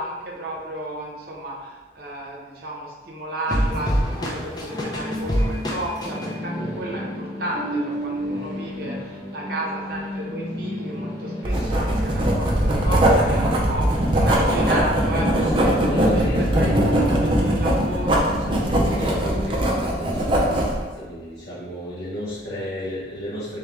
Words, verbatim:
anche proprio insomma eh, diciamo stimolarla come cosa, perché anche quello è importante, cioè, quando uno vive la casa senza due figli molto spesso anche questa cosa che è un po' complicato, diciamo le nostre, le nostre